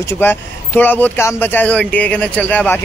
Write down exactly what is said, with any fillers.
चुका है, थोड़ा बहुत काम बचा है जो एनटीए के अंदर चल रहा है, बाकी